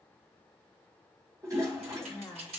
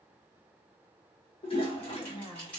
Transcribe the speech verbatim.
Yeah.